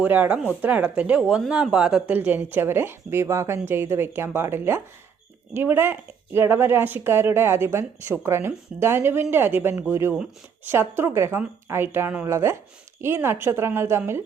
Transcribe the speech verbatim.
പൂരാടം ഉത്രാടത്തിൻ്റെ ഒന്നാം പാദത്തിൽ ജനിച്ചവരെ വിവാഹം ചെയ്ത് വയ്ക്കാൻ പാടില്ല. ഇവിടെ ഇടവരാശിക്കാരുടെ അധിപൻ ശുക്രനും ധനുവിൻ്റെ അധിപൻ ഗുരുവും ശത്രുഗ്രഹം ആയിട്ടാണുള്ളത്. ഈ നക്ഷത്രങ്ങൾ തമ്മിൽ